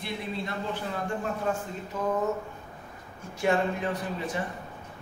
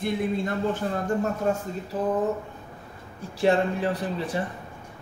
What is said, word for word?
yuz ellik mingdan boshlanadi, matrasligi to ikki yarim million so'mgacha.